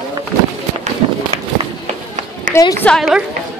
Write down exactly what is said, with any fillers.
There's Tyler.